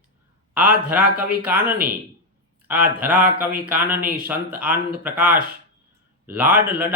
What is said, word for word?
આ ધરા કવિ કાનની આ ધરા કવિ કાનની સંત આનંદ પ્રકાશ લાડ લડા